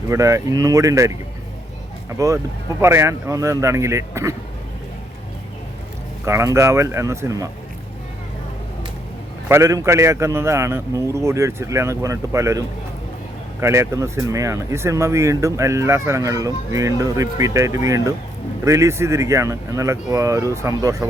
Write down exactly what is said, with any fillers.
ഇവിടെ ഇന്നും കൂടി ഉണ്ടായിരിക്കും. അപ്പോൾ ഇതിപ്പോൾ പറയാൻ വന്നത് എന്താണെങ്കിൽ കളങ്കാവൽ എന്ന സിനിമ പലരും കളിയാക്കുന്നതാണ്. നൂറ് കോടി അടിച്ചിട്ടില്ല എന്നൊക്കെ പറഞ്ഞിട്ട് പലരും കളിയാക്കുന്ന സിനിമയാണ്. ഈ സിനിമ വീണ്ടും എല്ലാ സ്ഥലങ്ങളിലും വീണ്ടും റിപ്പീറ്റായിട്ട് വീണ്ടും റിലീസ് ചെയ്തിരിക്കുകയാണ് എന്നുള്ള ഒരു സന്തോഷ